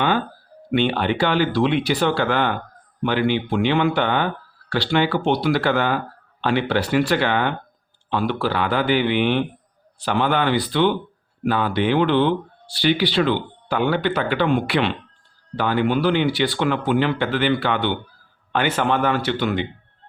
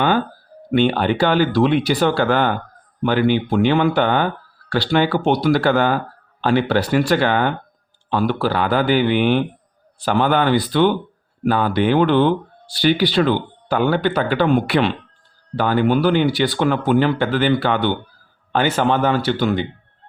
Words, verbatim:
నీ అరికాలి ధూళి ఇచ్చేసావు కదా, మరి నీ పుణ్యమంతా కృష్ణయ్యకు పోతుంది కదా అని ప్రశ్నించగా అందుకు రాధాదేవి సమాధానమిస్తూ, నా దేవుడు శ్రీకృష్ణుడు తలనొప్పి తగ్గటం ముఖ్యం, దాని ముందు నేను చేసుకున్న పుణ్యం పెద్దదేం కాదు అని సమాధానం చెబుతుంది.